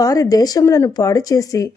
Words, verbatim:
వారి దేశములను పాడు చేసి